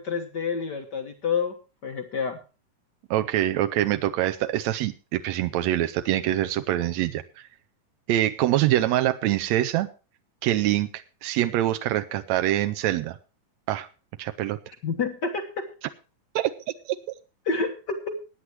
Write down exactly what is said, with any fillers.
tres D, libertad y todo, fue G T A. Ok, ok, me toca esta. Esta sí, eh, pues imposible, esta tiene que ser súper sencilla. Eh, ¿cómo se llama la princesa que Link siempre busca rescatar en Zelda? Ah, mucha pelota.